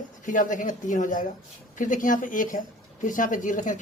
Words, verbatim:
फिर आप देखेंगे तीन हो जाएगा, फिर देखिए यहाँ पे एक है, फिर से यहाँ पे जीरो रखेंगे